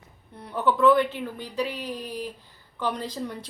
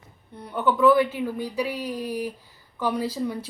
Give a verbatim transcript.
ఒక బ్రో పెట్టిండు మీ ఇద్దరి కాంబినేషన్ మంచి